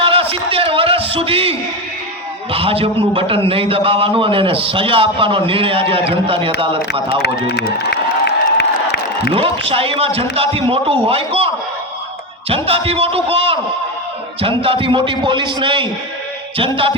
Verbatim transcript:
સિત્તેર વર્ષ સુધી ભાજપનું બટન નહીં દબાવવાનું અને એને સજા આપવાનો નિર્ણય આજે આ જનતાની અદાલતમાં થવો જોઈએ. લોકશાહીમાં જનતાથી મોટું હોય કોણ? જનતાથી મોટું કોણ? જનતાથી મોટી પોલીસ નહીં, જનતાથી